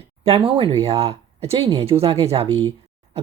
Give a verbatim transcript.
ပြိုင်ပွဲဝင်တွေဟာအကျိတ်အနယ်စူးစမ်းခဲ့ကြပြီး